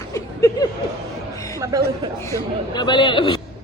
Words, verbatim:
Mabel. Trabalhei.